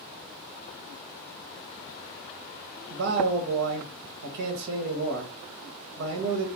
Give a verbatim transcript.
But, oh boy, I can't say anymore. But I know that